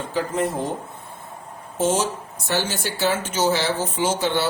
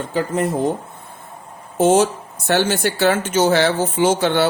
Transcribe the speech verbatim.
circuit में हो और सेल में से करंट जो है वो फ्लो कर रहा